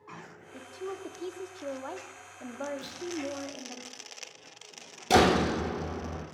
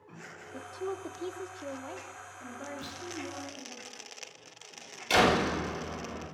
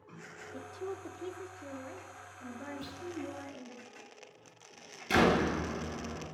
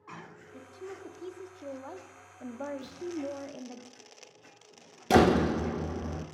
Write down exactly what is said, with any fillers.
Put two of the pieces to your right and burn two more in the